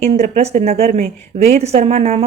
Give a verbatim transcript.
इंद्रप्रस्थ नगर में वेद शर्मा नामक